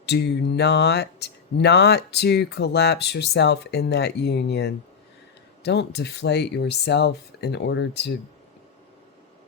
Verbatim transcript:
Do not, not to collapse yourself in that union. Don't deflate yourself in order to